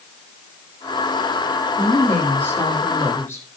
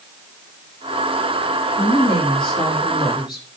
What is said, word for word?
The new name of the star below